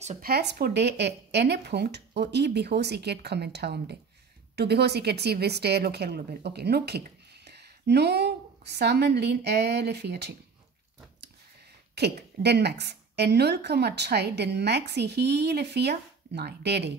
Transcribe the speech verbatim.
So pass på det är en punkt och i behås icke ett kommentar om det. Du behås icke se hvis det är lokal global. Okej, okay, nu kig. Nu sammanlign alla fyra ting. Kig, den max. Är noll komma tre den max i hela fyra? Nej, det är det.